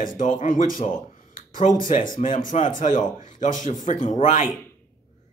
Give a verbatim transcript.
Dog, I'm with y'all. Protest, man. I'm trying to tell y'all, y'all should freaking riot.